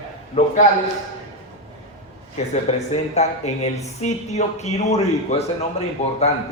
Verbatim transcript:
locales que se presentan en el sitio quirúrgico, ese nombre es importante.